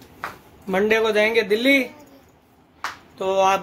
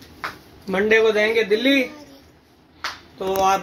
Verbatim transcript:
Monday को जाएंगे दिल्ली, तो आप